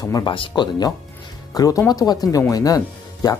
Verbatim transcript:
정말 맛있거든요. 그리고 토마토 같은 경우에는 약